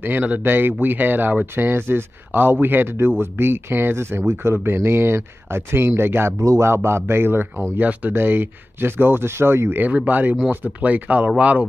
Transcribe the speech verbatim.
At the end of the day, we had our chances. All we had to do was beat Kansas, and we could have been in. A team that got blew out by Baylor on yesterday. Just goes to show you, everybody wants to play Colorado